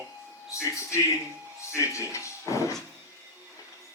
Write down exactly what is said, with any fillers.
sixteen sittings.